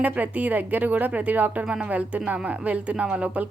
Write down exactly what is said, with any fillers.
ప్రతి దగ్గర కూడా ప్రతి డాక్టర్ మనం వెళ్తున్నామా వెళ్తున్నామా లోపలికి